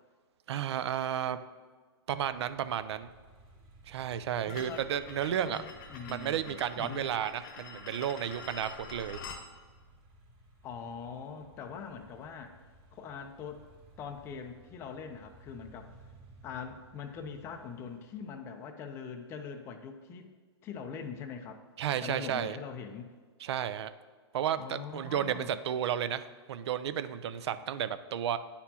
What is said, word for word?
อ่าอ่าประมาณนั้นประมาณนั้นใช่ใช่คือแต่เนื้อเรื่องอ่ะอืมันไม่ได้มีมการย้อนเวลานะมันเหมือนเป็นโลกในยุคอนาคตเลยอ๋อแต่ว่าเหมือนกับว่าอ่าตัวตอนเกมที่เราเล่นนะครับคือเหมือนกับอ่ามันก็มีซากหุ่นยนต์ที่มันแบบว่าเจริญเจริญกว่ายุคที่ที่เราเล่นใช่ไหมครับใช่ใช่ใช่ มันมีหุ่นยนต์ให้เราเห็นใช่ฮะเพราะว่าอ๋อแต่หุ่นยนต์เนี่ยเป็นศัตรูเราเลยนะหุ่นยนต์นี่เป็นหุ่นยนต์สัตว์ตั้งแต่แบบตัว